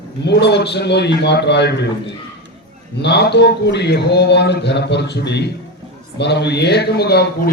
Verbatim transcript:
మూడవ వచనంలో ఈ మాట రాయబడి ఉంది, నాతో కూడి యెహోవాను ఘనపరచుడి, మనము ఏకముగా కూడి